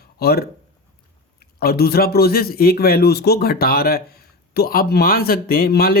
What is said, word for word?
और और दूसरा प्रोसेस एक वैल्यू उसको घटा रहा है। तो आप मान सकते हैं, मान